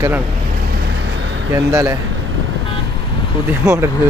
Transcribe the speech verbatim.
എന്താ അല്ലേ പുതിയ മോഡൽ